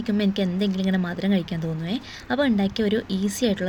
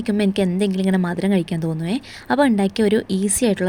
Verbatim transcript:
കഴിക്കുമ്പോൾ എനിക്ക് എന്തെങ്കിലും ഇങ്ങനെ മധുരം കഴിക്കാൻ തോന്നുവേ. അപ്പോൾ ഉണ്ടാക്കിയ ഒരു ഈസി ആയിട്ടുള്ള